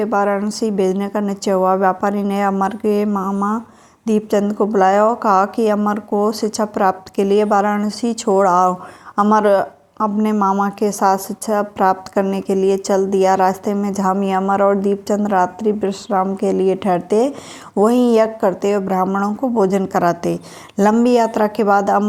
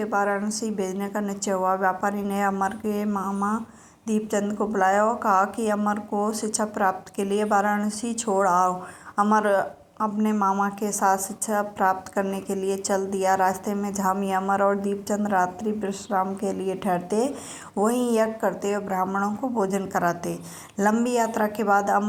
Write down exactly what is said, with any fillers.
वाराणसी भेजने का निश्चय हुआ। व्यापारी ने अमर के मामा दीपचंद को बुलाया और कहा कि अमर को शिक्षा प्राप्त के लिए वाराणसी छोड़ आओ। अमर अपने मामा के साथ शिक्षा प्राप्त करने के लिए चल दिया। रास्ते में झामी, अमर और दीपचंद रात्रि विश्राम के लिए ठहरते, वहीं यज्ञ करते और ब्राह्मणों को भोजन कराते। लंबी यात्रा के बाद अमर